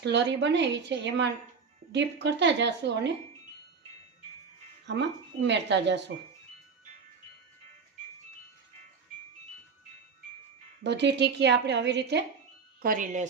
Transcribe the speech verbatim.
Slurry બનાવી છે એમાં ડીપ કરતા જશું અને આમાં ઉમેરતા જશું. બધી ટીકી આપણે આવી રીતે કરી લેશું.